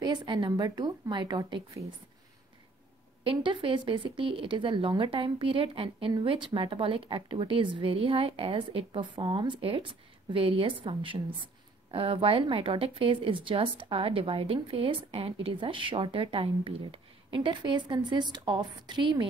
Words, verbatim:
phase, and number two, mitotic phase. Interphase, basically it is a longer time period and in which metabolic activity is very high as it performs its various functions. Uh, while mitotic phase is just a dividing phase and it is a shorter time period. Interphase consists of three main